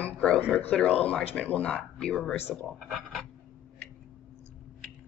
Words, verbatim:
growth or clitoral enlargement will not be reversible.